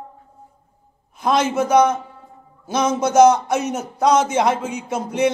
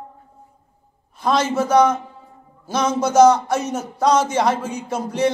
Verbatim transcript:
हाइबदा ngang bada aina tade haibagi complain